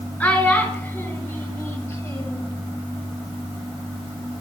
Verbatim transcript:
I actually